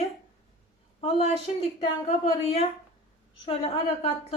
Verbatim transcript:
Vallahi şimdiden kabarıya şöyle ara katlı